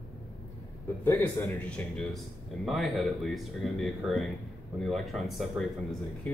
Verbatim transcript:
The biggest energy changes, in my head at least, are going to be occurring when the electrons separate from the zinc